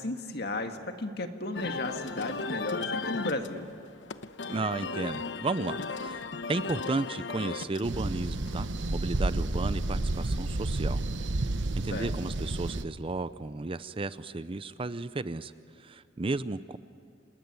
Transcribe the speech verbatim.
essenciais para quem quer planejar cidades melhores aqui no Brasil. Ah, entendo. Vamos lá. É importante conhecer urbanismo, tá? Mobilidade urbana e participação social. Entender como Certo. as pessoas se deslocam e acessam o serviço faz diferença, mesmo com